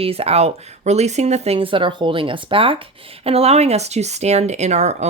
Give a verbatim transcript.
out, releasing the things that are holding us back and allowing us to stand in our